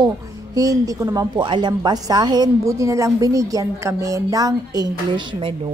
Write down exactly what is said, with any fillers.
Hindi ko naman po alam basahin, buti na lang binigyan kami ng English menu.